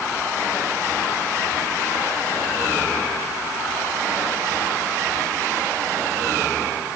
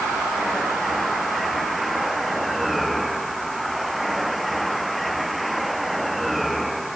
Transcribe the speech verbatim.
(no speech)